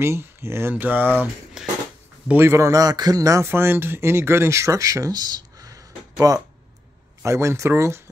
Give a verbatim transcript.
me, and uh, believe it or not, I could not find any good instructions, but I went through